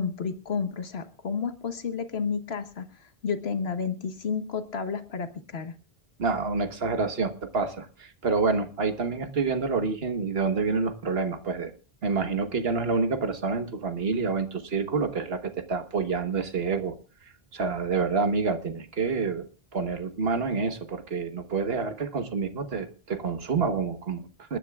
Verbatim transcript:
compro y compro. O sea, ¿cómo es posible que en mi casa yo tenga veinticinco tablas para picar? Nada, una exageración, te pasa. Pero bueno, ahí también estoy viendo el origen y de dónde vienen los problemas. Pues de- me imagino que ella no es la única persona en tu familia o en tu círculo que es la que te está apoyando ese ego. O sea, de verdad, amiga, tienes que poner mano en eso porque no puedes dejar que el consumismo te, te consuma como, como